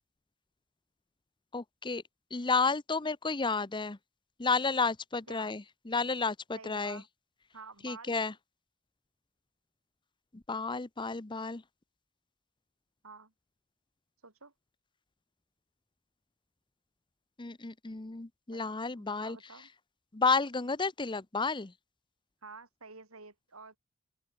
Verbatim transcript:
Okay. लाल तो मेरे को याद है। लाला लाजपत राय। लाला लाजपत सही राय। जवाब। हाँ, ठीक बाल। है। बाल बाल बाल। हाँ, सोचो। हम्म, हम्म, हम्म, बत, लाल बताओ बाल। बताओ। बाल गंगाधर तिलक बाल। हाँ, सही है सही है। और